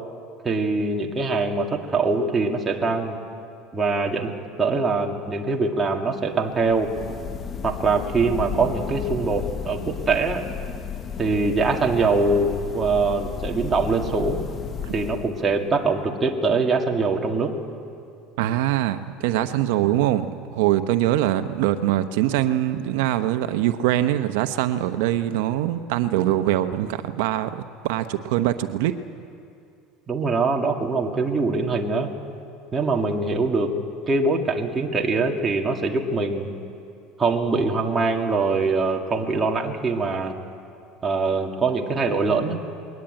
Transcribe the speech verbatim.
thì những cái hàng mà xuất khẩu thì nó sẽ tăng và dẫn tới là những cái việc làm nó sẽ tăng theo. Hoặc là khi mà có những cái xung đột ở quốc tế thì giá xăng dầu uh, sẽ biến động lên xuống, thì nó cũng sẽ tác động trực tiếp tới giá xăng dầu trong nước. À, cái giá xăng dầu đúng không? Hồi tôi nhớ là đợt mà chiến tranh giữa Nga với lại Ukraine ấy, là giá xăng ở đây nó tăng vèo vèo vèo đến cả ba ba chục hơn ba chục một lít. Đúng rồi đó, đó cũng là một cái ví dụ điển hình đó. Nếu mà mình hiểu được cái bối cảnh chính trị á, thì nó sẽ giúp mình không bị hoang mang rồi uh, không bị lo lắng khi mà uh, có những cái thay đổi lớn.